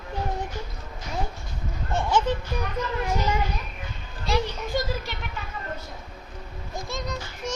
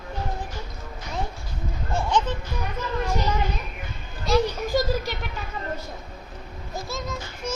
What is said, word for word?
ওষুধের কেপে টাকা পয়সা